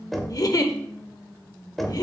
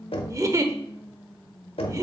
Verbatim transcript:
(no speech)